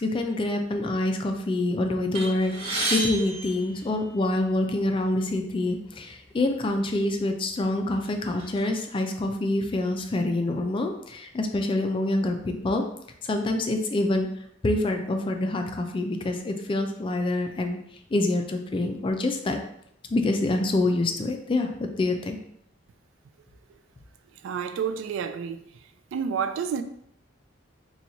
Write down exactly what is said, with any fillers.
You can grab an iced coffee on the way to work, between meetings, or while walking around the city. In countries with strong cafe cultures, iced coffee feels very normal, especially among younger people. Sometimes it's even preferred over the hot coffee because it feels lighter and easier to drink, or just that because they are so used to it. Yeah, what do you think? I totally agree. And what is